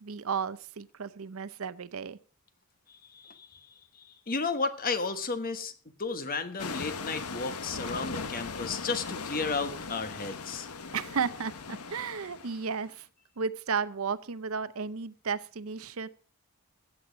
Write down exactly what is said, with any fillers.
we all secretly miss every day. You know what I also miss? Those random late night walks around the campus just to clear out our heads. Yes, we'd start walking without any destination